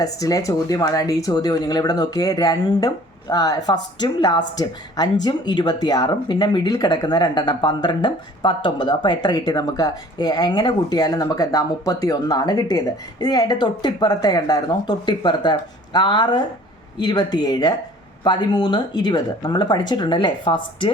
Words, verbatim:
ടെസ്റ്റിലെ ചോദ്യമാണ് ഈ ചോദ്യം. നിങ്ങൾ ഇവിടെ നോക്കിയേ, രണ്ടും ഫസ്റ്റും ലാസ്റ്റും അഞ്ചും ഇരുപത്തിയാറും പിന്നെ മിഡിൽ കിടക്കുന്ന രണ്ടെണ്ണം പന്ത്രണ്ടും പത്തൊമ്പതും. അപ്പോൾ എത്ര കിട്ടി നമുക്ക്? എങ്ങനെ കൂട്ടിയാലും നമുക്ക് എന്താ മുപ്പത്തി ഒന്നാണ് കിട്ടിയത്. ഇത് അതിൻ്റെ തൊട്ടിപ്പുറത്തെ കണ്ടായിരുന്നു, തൊട്ടിപ്പുറത്ത് ആറ് ഇരുപത്തിയേഴ് പതിമൂന്ന് ഇരുപത് നമ്മൾ പഠിച്ചിട്ടുണ്ടല്ലേ. ഫസ്റ്റ്